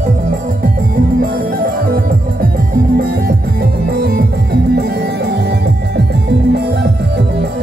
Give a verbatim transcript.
(no speech)